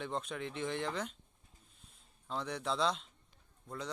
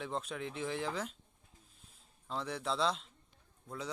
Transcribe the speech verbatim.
বক্সটা রেডি হয়ে যাবে। আমাদের দাদা বলে